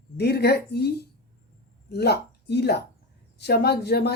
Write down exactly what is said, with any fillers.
दीर्घ ई ला, इला, चमक जमा